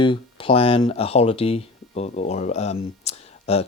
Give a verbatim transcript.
plan a holiday or, or um, a